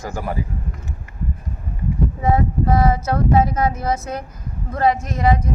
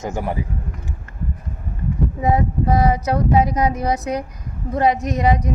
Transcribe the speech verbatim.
તમારી ચૌદ તારીખના દિવસે ભુરાજી હીરાજી